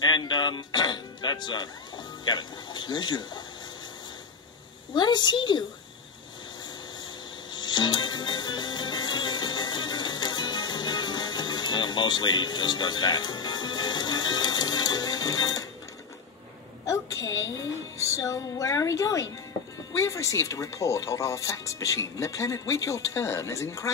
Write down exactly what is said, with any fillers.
And, um, that's, uh, Kevin. Pleasure. What does he do? Well, mostly he just does that. Okay, so where are we going? We have received a report on our fax machine. The planet Wait Your Turn is in crisis.